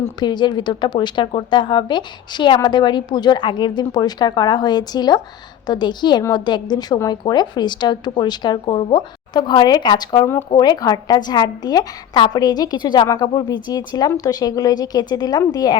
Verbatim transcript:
ফ্রিজের ভিতরটা পরিষ্কার করতে হবে। সে আমাদের বাড়ি পুজোর আগের দিন পরিষ্কার করা হয়েছিল। তো দেখি এর মধ্যে একদিন সময় করে ফ্রিজটাও একটু পরিষ্কার করব। তো ঘরের কাজকর্ম করে ঘরটা ঝাড় দিয়ে তারপরে এই যে কিছু জামা কাপড় ভিজিয়েছিলাম, তো সেগুলো এই যে কেচে দিলাম, দিয়ে